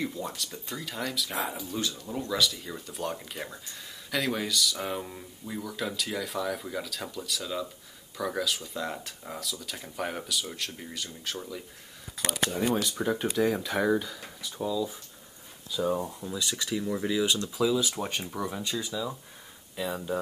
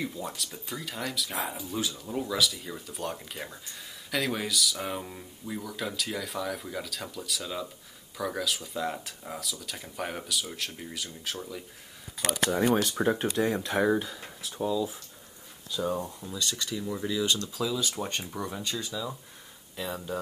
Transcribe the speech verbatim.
once, but three times? God, I'm losing a little rusty here with the vlogging camera. Anyways, um, we worked on T I five, we got a template set up, progress with that, uh, so the Tekken five episode should be resuming shortly. But uh, anyways, productive day, I'm tired, it's twelve, so only sixteen more videos in the playlist, watching Bro Ventures now, and uh,